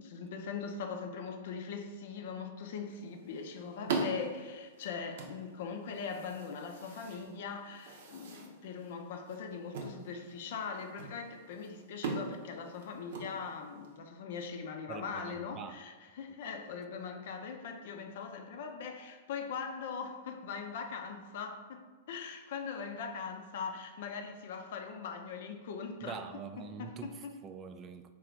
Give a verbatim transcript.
essendo stata sempre molto riflessiva, molto sensibile, dicevo vabbè, cioè comunque lei abbandona la sua famiglia per una qualcosa di molto superficiale, praticamente poi mi dispiaceva perché alla sua famiglia, la sua famiglia ci rimaneva male, no? Eh, sarebbe mancata, infatti io pensavo sempre vabbè, poi quando va in vacanza, quando va in vacanza magari si va a fare un bagno e li incontra. Brava, un tuffo.